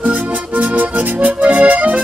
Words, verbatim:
(no speech)